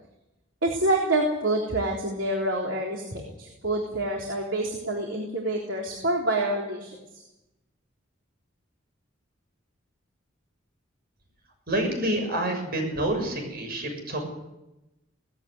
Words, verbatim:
It's like the food trends in their raw early stage. Food fairs are basically incubators for viral dishes. Lately, I've been noticing a shift